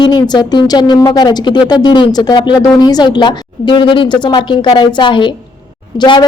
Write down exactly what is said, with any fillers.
तीन इंच, तीनच्या निम्म करायचे किती येतात दीड इंच, तर आपल्याला दोन्ही साईडला दीड दीड इंचाचं मार्किंग करायचं आहे. ज्या